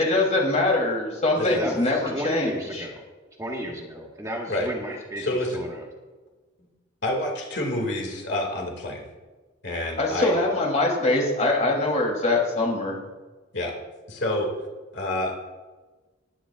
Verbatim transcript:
It doesn't matter. Some things never change. twenty years ago. And that was right. when MySpace so was listen, still around. I watched two movies uh, on the plane. And I still I, have my MySpace. I, I know where it's at somewhere. Yeah. So uh,